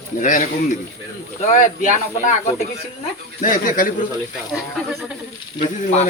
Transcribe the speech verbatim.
নেগাই এনে কম নেকি তই বিয়া নপনা আগত দেখিছিল নে নে এতিয়া কালি বেছি দিন